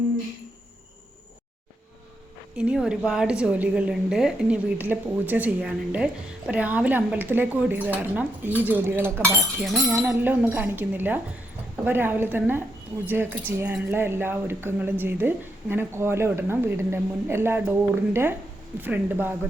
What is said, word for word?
ഇനി ഒരുപാട് ജോലികളുണ്ട്. ഇനി വീട്ടിൽ പൂജ ചെയ്യാനുണ്ട്. അപ്പോൾ രാവിലെ അമ്പലത്തിലേക്ക് ഓടിയത് കാരണം ഈ ജോലികളൊക്കെ ബാക്കിയാണ്. ഞാനെല്ലാം ഒന്നും കാണിക്കുന്നില്ല. അപ്പോൾ രാവിലെ തന്നെ പൂജയൊക്കെ ചെയ്യാനുള്ള എല്ലാ ഒരുക്കങ്ങളും ചെയ്ത് ഇങ്ങനെ കോലം ഇടണം. വീടിൻ്റെ മുൻ എല്ലാ ഡോറിൻ്റെ ഫ്രണ്ട് ഭാഗം